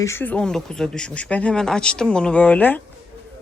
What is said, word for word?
beş yüz on dokuza düşmüş. Ben hemen açtım bunu böyle.